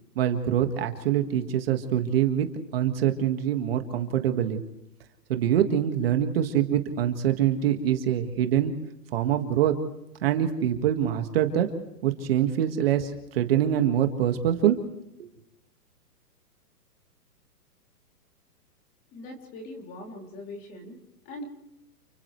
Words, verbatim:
while growth actually teaches us to live with uncertainty more comfortably. So, do you think learning to sit with uncertainty is a hidden form of growth? And if people mastered that, would change feels less threatening and more purposeful? That's very warm observation. And